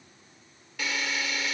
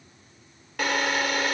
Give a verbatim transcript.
(no speech)